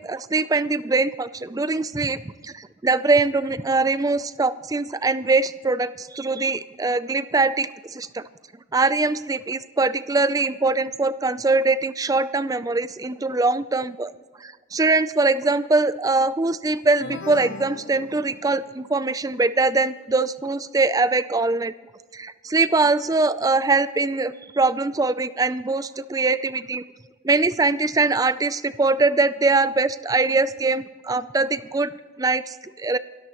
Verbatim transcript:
uh, sleep and the brain function. During sleep, the brain remo- uh, removes toxins and waste products through the uh, glymphatic system. R E M sleep is particularly important for consolidating short-term memories into long-term ones. Students, for example, uh, who sleep well before exams tend to recall information better than those who stay awake all night. Sleep also uh, help in problem solving and boost creativity. Many scientists and artists reported that their best ideas came after the good night's rest.